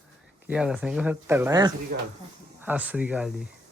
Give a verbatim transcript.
ਕੀ ਹਾਲ ਹੈ ਸਿੰਘ? ਫਿਰ ਤਗੜਾ ਆ। ਸਤਿ ਸ੍ਰੀ ਅਕਾਲ ਜੀ।